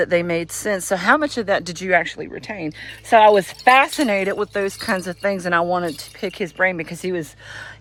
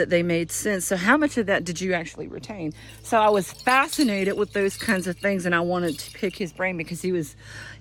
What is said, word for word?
that they made sense. So how much of that did you actually retain? So I was fascinated with those kinds of things, and I wanted to pick his brain because he was